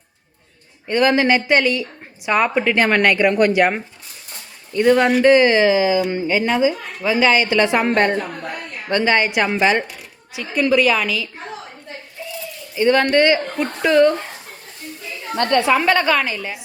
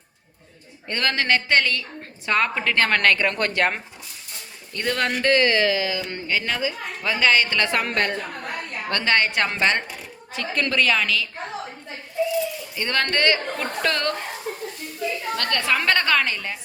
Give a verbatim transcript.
இது வந்து நெத்தலி சாப்பிட்டு நம்ம நினைக்கிறோம் கொஞ்சம். இது வந்து என்னது வெங்காயத்தில் சம்பல், வெங்காய சம்பல், சிக்கன் பிரியாணி. இது வந்து புட்டு மற்ற சம்பள காண இல்லை.